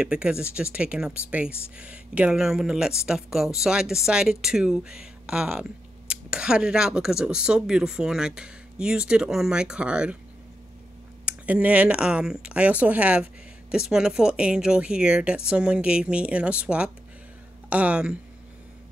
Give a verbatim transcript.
because it's just taking up space. You got to learn when to let stuff go. So I decided to um, cut it out because it was so beautiful, and I used it on my card. And then um, I also have this wonderful angel here that someone gave me in a swap. Um,